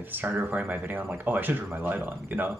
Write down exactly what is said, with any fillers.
I started recording my video, I'm like, oh, I should turn my light on, you know?